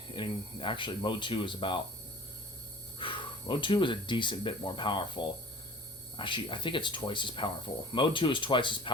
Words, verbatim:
and actually Mode two is about, Mode two is a decent bit more powerful. Actually, I think it's twice as powerful. Mode two is twice as powerful.